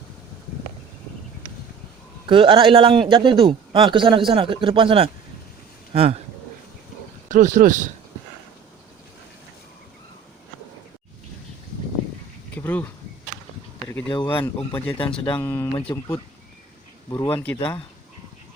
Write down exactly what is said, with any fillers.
Ke arah ilalang jatuh itu. Ah, ke sana, ke sana, ke, ke depan sana. Ah. Terus, terus. Oke, bro. Dari kejauhan Om Panjaitan sedang menjemput buruan kita.